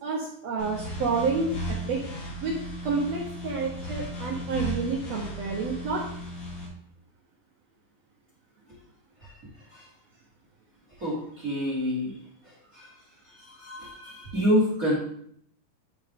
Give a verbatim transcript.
A s- uh, sprawling epic with complex character and a really compelling plot. Okay, you've con-